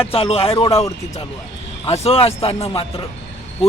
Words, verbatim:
चालू आहे, रोडावरती चालू आहे. असं असताना मात्र